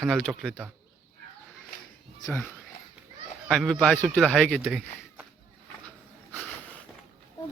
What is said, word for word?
खानाला चॉकलेटा चल आम्ही पाय सोबतीला हाय घेतोय